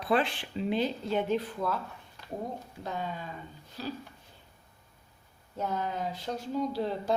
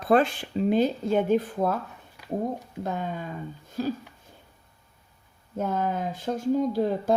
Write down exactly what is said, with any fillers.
proche, mais il y a des fois où ben, il y a un changement de